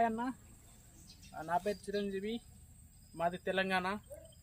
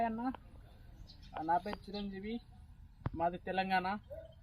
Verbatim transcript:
అన్న నా పేరు చిరంజీవి, మాది తెలంగాణ.